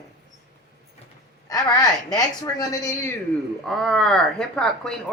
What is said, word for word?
All right, next we're going to do our Hip Hop Queen